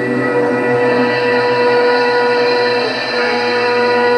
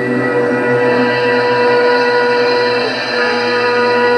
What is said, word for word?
(no speech)